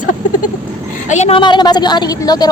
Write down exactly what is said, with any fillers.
Ayan, mga mare, nabasag yung ating itlog. Pero